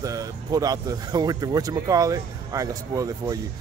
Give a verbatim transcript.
the pulled out the with the whatchamacallit. I ain't gonna spoil it for you.